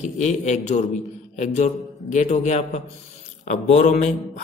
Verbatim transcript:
कि ए एक्सोर B, XOR gate हो गया आपका। अब बोरो में